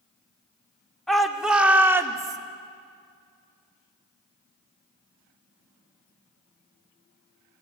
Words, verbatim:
Advance!